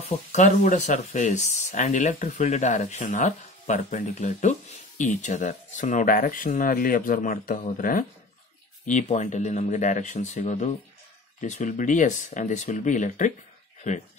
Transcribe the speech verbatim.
of a curved surface and electric field direction are perpendicular to each other. So now direction alli observe ಮಾಡ್ತಾ ಹೋದ್ರೆ ಈ point ಅಲ್ಲಿ ನಮಗೆ direction ಸಿಗೋದು, this will be ds and this will be electric field.